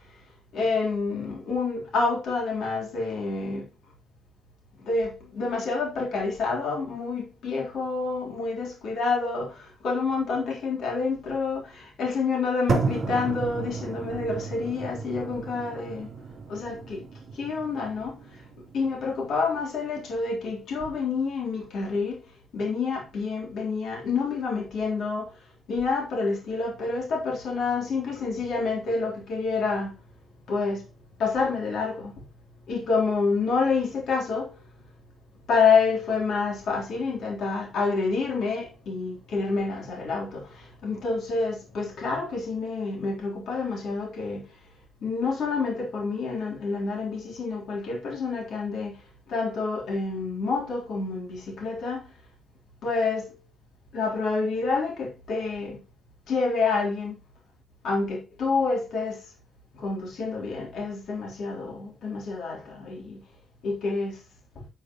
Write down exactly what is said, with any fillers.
en un auto además de, de demasiado precarizado, muy viejo, muy descuidado, con un montón de gente adentro, el señor nada más gritando, diciéndome de groserías y yo con cara de, o sea, ¿qué, qué onda, no? Y me preocupaba más el hecho de que yo venía en mi carril, venía bien, venía, no me iba metiendo, ni nada por el estilo, pero esta persona simple y sencillamente lo que quería era, pues, pasarme de largo. Y como no le hice caso, para él fue más fácil intentar agredirme y quererme lanzar el auto. Entonces, pues claro que sí me, me preocupa demasiado que no solamente por mí el, el andar en bici, sino cualquier persona que ande tanto en moto como en bicicleta, pues la probabilidad de que te lleve a alguien, aunque tú estés conduciendo bien, es demasiado, demasiado alta y, y que es